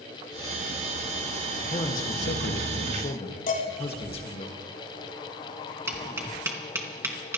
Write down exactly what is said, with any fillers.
Parents will separate from the children, husbands from the